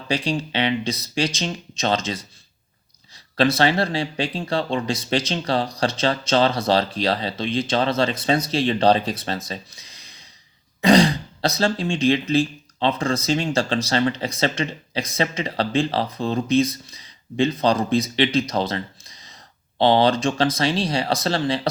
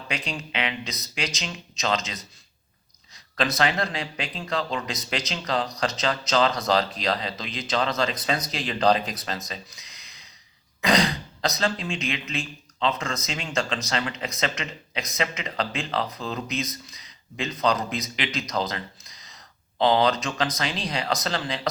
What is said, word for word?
Packing and dispatching charges. Consignor ने packing का और डिस्पैचिंग का खर्चा चार हज़ार किया है, तो ये चार हज़ार एक्सपेंस किया, ये डायरेक्ट एक्सपेंस है। Aslam immediately after receiving the consignment accepted accepted a bill of rupees bill for rupees eighty thousand. और जो कंसाइनी है असलम ने